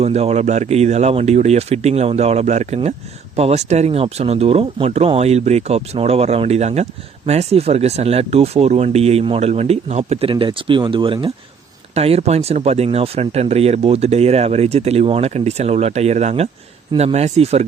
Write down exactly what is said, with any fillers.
வந்து அவைலபிளாக இருக்குது. இதெல்லாம் வண்டியுடைய ஃபிட்டிங்கில் வந்து அவைலபிளாக இருக்குங்க. பவர் ஸ்டேரிங் ஆப்ஷன் வந்து வரும் மற்றும் ஆயில் பிரேக் ஆப்ஷனோட வர வண்டி தாங்க. மேசி ஃபர்கசனில் two four one DI model வண்டி நாற்பத்தி ரெண்டு ஹெச்பி வந்து வருங்க. டயர் பாயிண்ட்ஸ்னு பார்த்தீங்கன்னா front and rear both tyre average தெளிவான கண்டிஷனில் உள்ள டயர் தாங்க. இந்த மேசி ஃபர்கசன்